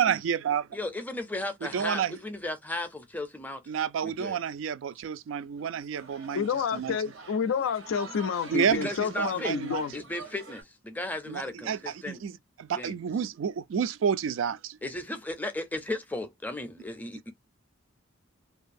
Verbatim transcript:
want to hear about. Yo, even if we have, we don't half, wanna, even if we have half of Chelsea Mount. Nah, but we don't want to hear about Chelsea Mount. We want to hear about Manchester United. We don't have Chelsea Mount. Yeah, because Chelsea Mount is gone. It's been fitness. The guy hasn't had a consistent. But whose whose fault is that? It's his, it's his fault. I mean, it, it,